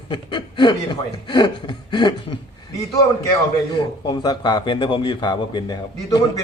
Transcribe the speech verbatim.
รีดหอยดีตัวมันแกะออกได้อยู่ผมซักผ้าเป็นแต่ผมรีดผ้าบ่เป็นเลยครับดีตัวมันเป็น